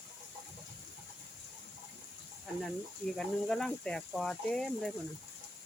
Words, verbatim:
อันนั้นอีกอันนึงกำลังแตกกอเต็มเลยพุ่นน่ะ